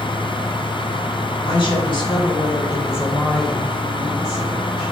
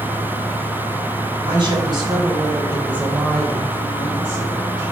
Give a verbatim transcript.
I shall discover whether it is alive in this image.